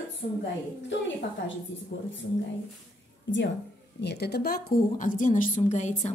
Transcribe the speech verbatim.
Сумгает. Кто мне покажет здесь город Сумгает? Где он? Нет, это Баку. А где наш Сумгает сам?